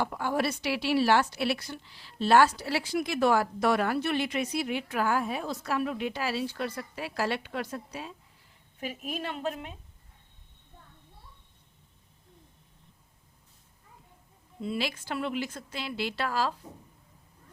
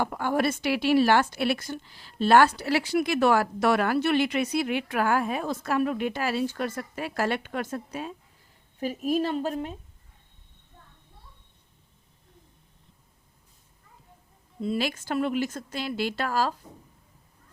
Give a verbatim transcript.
of our state in last election. Last election के दौरान जो लिटरेसी रेट रहा है उसका हम लोग डेटा अरेंज कर सकते हैं, कलेक्ट कर सकते हैं। फिर ई नंबर में नेक्स्ट हम लोग लिख सकते हैं डेटा ऑफ